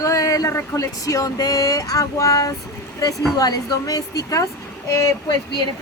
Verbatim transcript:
De la recolección de aguas residuales domésticas, eh, pues viene